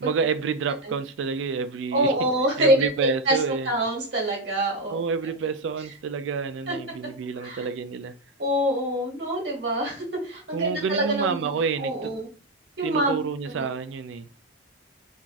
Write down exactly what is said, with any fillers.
Kumbaga every drop counts talaga, eh, every Oo, every every peso, peso eh. counts talaga, oo. Oo, every peso counts talaga ano na, eh, binibilang talaga nila. Oo, 'no, 'di ba? Ang Kung ganda gano'n talaga yung ng mama ko, eh, nagtu oo, yung mom tinuturo niya mo. sa'kin yun, eh.